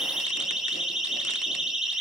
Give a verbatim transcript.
(no speech)